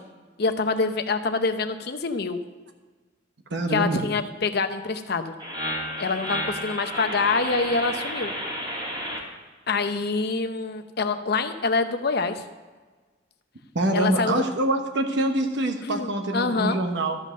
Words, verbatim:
E ela tava, deve... ela tava devendo quinze mil. Caramba. Que ela tinha pegado emprestado. Ela não tava conseguindo mais pagar e aí ela sumiu. Aí, ela, lá em... ela é do Goiás. Caramba, ela saiu... eu, acho, eu acho que eu tinha visto isso passando ontem no uhum. jornal.